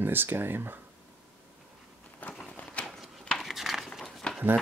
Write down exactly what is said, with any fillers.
in this game.